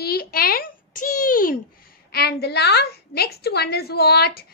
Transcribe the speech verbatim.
and teen. And the last next one is what?